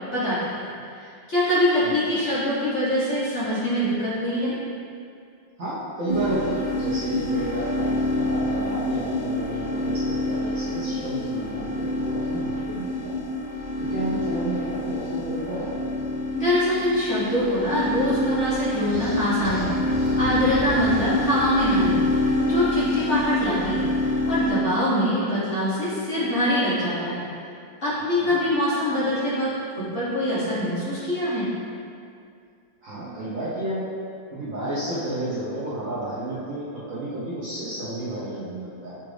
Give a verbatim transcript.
बताती हूँ। क्या कभी तकनीकी शब्दों की वजह से समझने में दिक्कत हुई है? हाँ, कई बार होता है। जैसे कि अ, अगर हमारे यहाँ पर कहीं पे इस तरह का इस इस शब्द सुनने को मिले तो थोड़ा-सा मुश्किल लगता है, क्योंकि हमें समझ नहीं आता कि ऐसा तो क्या है? दरअसल इन शब्दों को ना रोजमर्रा से जोड़ना आसान है। आर्द्रता का मतलब हवा में नमी, जो चिपचिपाहट लाती है, और दबाव में बदलाव से सिर भारी लग जाता है। अपनी कभी मौसम बदलते वक्त खुद पर कोई असर महसूस किया है? हाँ, कई बार किया है, क्योंकि बारिश से पहले जो है वो हवा भारी लगती है और कभी-कभी उससे सर भी भारी लगने लगता है।